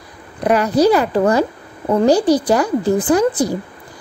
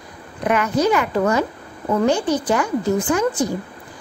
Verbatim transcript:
राहील आठवण उमेदीच्या दिवसांची.